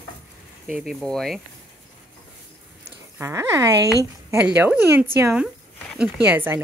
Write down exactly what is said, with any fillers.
Baby boy. Hi. Hello, handsome. Yes, I know.